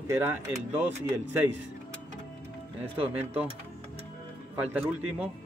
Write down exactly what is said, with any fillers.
que era el dos y el seis. En este momento falta el último.